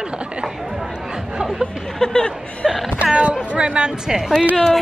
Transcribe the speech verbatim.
How romantic. I know.